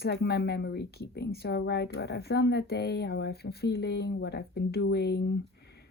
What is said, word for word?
It's like my memory keeping. So I write what I've done that day, how I've been feeling, what I've been doing,